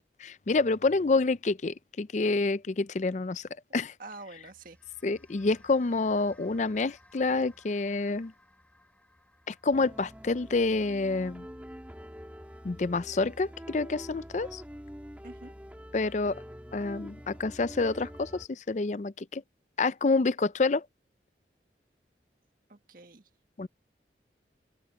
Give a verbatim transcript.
Mira, pero pon en Google queque, queque, queque chileno, no sé. Ah, bueno, sí. Sí, y es como una mezcla que es como el pastel de, de mazorca que creo que hacen ustedes, Ujú. pero em, acá se hace de otras cosas y se le llama queque. Ah, es como un bizcochuelo. Ok.